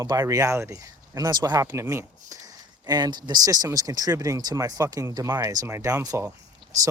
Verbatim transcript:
by reality. And that's what happened to me. And the system was contributing to my fucking demise and my downfall.